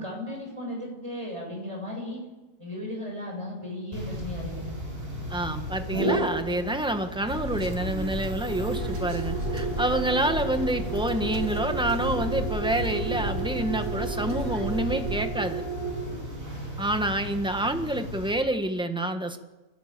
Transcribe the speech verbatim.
Company phone எதுக்கு? அப்படிங்கிற மாரி எங்க வீடுகள்லாம் அதாங்க பெரிய பிரச்சனையா இருக்கும். ஆ பார்த்தீங்களா? அதேதாங்க நம்ம கணவருடைய நினைவு நிலைமைலாம் யோசிச்சு பாருங்க. அவங்களால வந்து இப்போ நீங்களோ, நானோ வந்து இப்போ வேலை இல்ல அப்படின்னு நின்னா கூட சமூகம் ஒண்ணுமே கேட்காது. ஆனா இந்த ஆண்களுக்கு வேலை இல்லன்னா அந்த